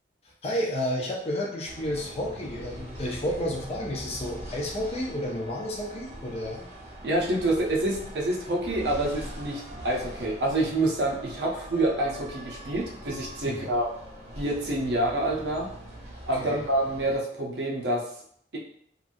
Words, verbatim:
Hi, äh, ich habe gehört, du spielst Hockey. Ähm, ich wollte mal so fragen, ist es so Eishockey oder normales Hockey? Oder? Ja, stimmt. Du hast, es ist, es ist Hockey, aber es ist nicht Eishockey. Also ich muss sagen, ich habe früher Eishockey gespielt, bis ich Mhm. circa vierzehn Jahre alt war. Aber dann Okay. war mehr das Problem, dass ich,